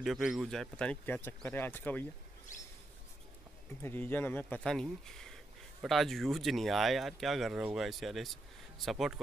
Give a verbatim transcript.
Video पे views आए, पता नहीं क्या चक्कर है आज का भैया, रीजन हमें पता नहीं, बट आज व्यूज नहीं आया यार। क्या कर रहे होगा ऐसे, अरे सपोर्ट